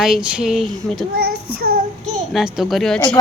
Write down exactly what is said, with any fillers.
ભાઈ છે મેં તો નાસ્તો કર્યો છે.